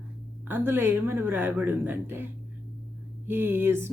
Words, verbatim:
అందులో ఏమని వ్రాయబడి ఉందంటే, హీ ఈజ్